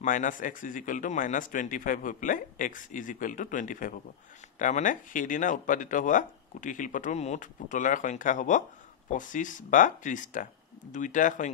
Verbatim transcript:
minus x is equal to minus twenty five হৈ পেলাই x is equal to twenty five হ'ব তাৰ মানে সেইদিনা উৎপাদিত হোৱা কুটিৰ শিল্পটোৰ মুঠ পুতলাৰ সংখ্যা হ'ব পঁচিছ বা ত্ৰিশটা দুইটা